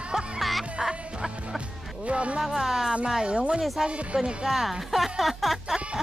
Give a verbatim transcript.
우리 엄마가 아마 영원히 사실 거니까